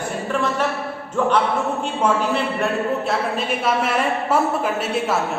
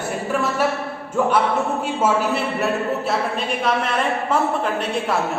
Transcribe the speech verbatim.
centre मतलब जो आप लोगों की बॉडी में ब्लड को क्या करने के काम में आ रहा है, पंप करने के काम में आ